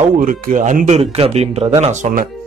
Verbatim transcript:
Love இருக்கு, அன்பு இருக்கு அப்படின்றத நான் சொன்னேன்.